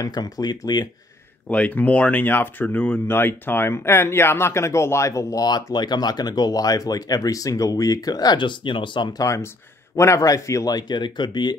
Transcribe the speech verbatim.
completely, like morning, afternoon, nighttime. And yeah, I'm not gonna go live a lot. Like, I'm not gonna go live like every single week. Uh, just, you know, sometimes whenever I feel like it. It could be